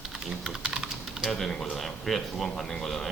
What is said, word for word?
인풋 해야 되는 거잖아요. 그래야 두 번 받는 거잖아요.